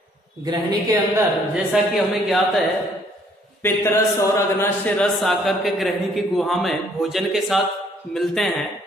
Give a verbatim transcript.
गृहिणी के अंदर जैसा कि हमें ज्ञात है, पित्त रस और अग्नाशय रस आकर के गृहिणी की गुहा में भोजन के साथ मिलते हैं